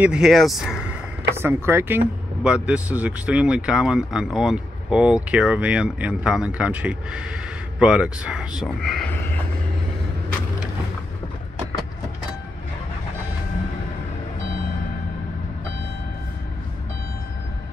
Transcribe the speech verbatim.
It has some cracking, but this is extremely common on all, all caravan and town and country products. So